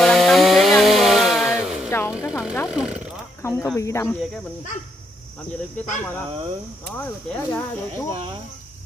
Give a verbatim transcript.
Tâm sẽ tròn cái phần gốc luôn, không có bị đâm. Làm gì được cái tăm rồi đó. Đó, mà chẻ ra rồi xuống.